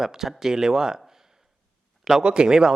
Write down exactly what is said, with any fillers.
แบบชัดเจนเลยว่าเราก็เก่งไม่เบา